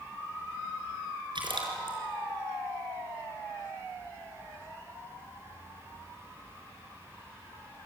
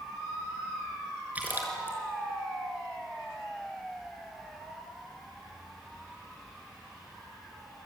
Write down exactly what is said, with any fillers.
(no speech)